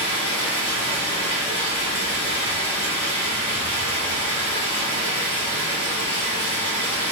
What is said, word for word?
(no speech)